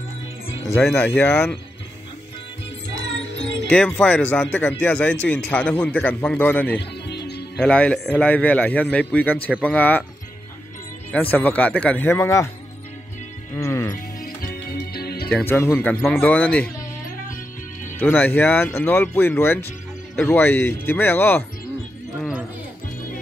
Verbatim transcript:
zaina hian campfire zan te kan tia zain chu in thana hun te kan phang don ani helai helai vela hian mei pui kan chepanga kan savaka te kan hemanga um tiang chon hun kan phang don ani tuna hian anol puin roin roi ti mai ango um